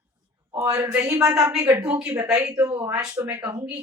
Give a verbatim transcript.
और रही बात आपने गड्ढों की बताई, तो आज तो मैं कहूंगी